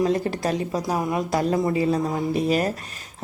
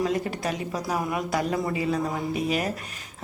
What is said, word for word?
மலைக்கிட்டு தள்ளி பார்த்தா அவனால் தள்ள முடியல அந்த வண்டியை.